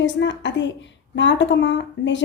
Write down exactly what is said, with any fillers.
చేసిన అది నాటకమా నిజ